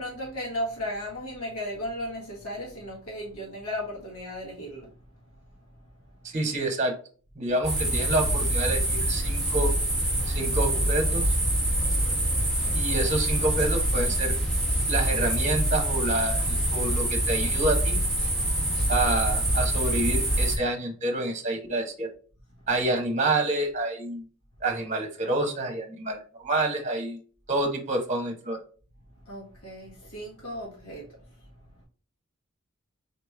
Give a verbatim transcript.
pronto que naufragamos y me quedé con lo necesario, sino que yo tenga la oportunidad de elegirlo. Sí, sí, exacto. Digamos que tienes la oportunidad de elegir cinco, cinco objetos y esos cinco objetos pueden ser las herramientas o, la, o lo que te ayuda a ti a, a sobrevivir ese año entero en esa isla desierta. Hay animales, hay animales feroces, hay animales normales, hay todo tipo de fauna y flora. Ok, cinco objetos.